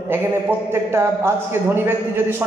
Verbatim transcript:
এখানে প্রত্যেকটা আজকে ধনী ব্যক্তি যদি